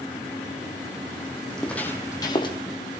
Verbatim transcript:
(no speech)